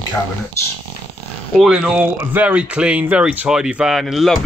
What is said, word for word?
cabinets. All in all, a very clean, very tidy van, and lovely